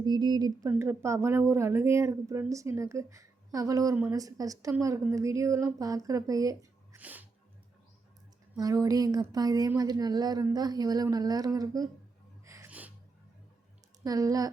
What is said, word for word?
Video edit பண்ணுறப்ப அவ்வளோ ஒரு அழுகையாக இருக்குது ஃப்ரெண்ட்ஸ். எனக்கு அவ்வளோ ஒரு மனசு கஷ்டமாக இருக்குது இந்த வீடியோவெல்லாம் பார்க்குறப்பயே. மறுபடியும் எங்கள் அப்பா இதே மாதிரி நல்லா இருந்தால் எவ்வளோ நல்லா இருந்திருக்கும். நல்லா